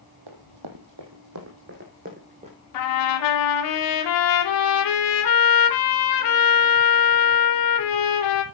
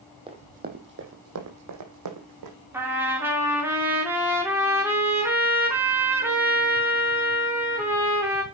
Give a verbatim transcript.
(no speech)